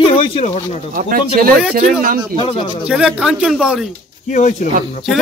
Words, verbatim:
কি হয়েছিল ঘটনাটা? আপনার ছেলে ছেলের নাম কি? ছেলে কাঞ্চন বাউরি। কি হয়েছিল?